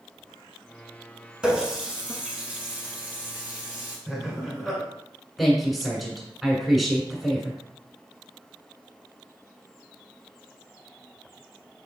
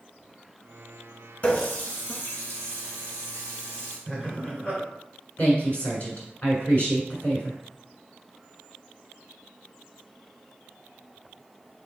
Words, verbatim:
Thank you, Sergeant. I appreciate the favor.